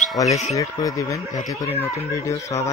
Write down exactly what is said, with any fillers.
অলে সিলেক্ট করে দিবেন যাতে করে নতুন ভিডিও সবার